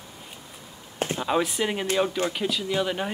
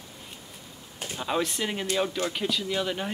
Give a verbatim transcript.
I was sitting in the outdoor kitchen the other night.